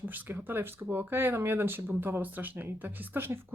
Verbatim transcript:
wszystkie hotele, wszystko było ok, tam jeden się buntował strasznie i tak się strasznie wkurzył.